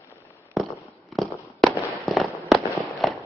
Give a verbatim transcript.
(no speech)